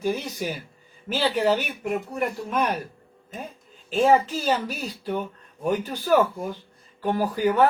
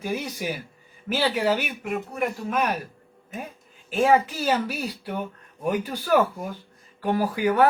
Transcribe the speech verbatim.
te dicen, mira que David procura tu mal. ¿eh? He aquí han visto hoy tus ojos como Jehová